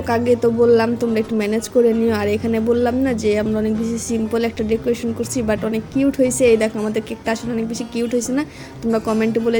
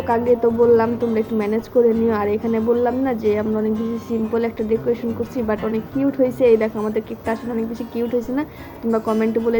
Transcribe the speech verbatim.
আগে তো বললাম তোমরা একটু ম্যানেজ করে নিও, আর এখানে বললাম না যে আমরা অনেক বেশি সিম্পল একটা ডেকোরেশন করছি বাট অনেক কিউট হয়েছে। এই দেখো আমাদের কেকটা আসলে অনেক বেশি কিউট হয়েছে না? তোমরা কমেন্টে বলে